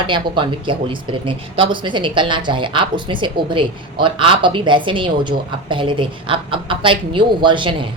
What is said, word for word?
आपको कॉन्विक्ट किया होली स्पिरिट ने, तो अब उसमें से निकलना चाहे, आप उसमें से उभरे और आप अभी वैसे नहीं हो जो आप पहले थे। आप अब आपका एक न्यू वर्जन है,